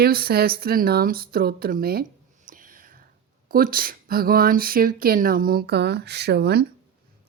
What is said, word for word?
शिव सहस्त्र नाम स्तोत्र में कुछ भगवान शिव के नामों का श्रवण